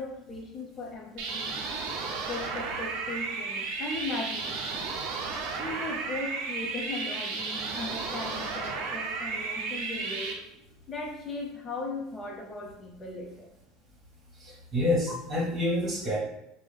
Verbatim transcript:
Patience for empathy, perspective, patience, and imagination. We were both creative and audience, understanding concepts and emotions in ways that shaped how you thought about people later. Yes, and even the sky.